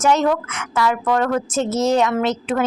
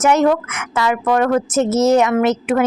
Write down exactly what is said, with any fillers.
যাই হোক, তারপর হচ্ছে গিয়ে আমরা একটুখানি